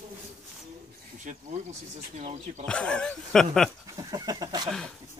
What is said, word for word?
Už je tvůj, musí se s ním naučit pracovat.